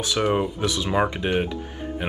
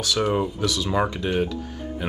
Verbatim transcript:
Also, this was marketed in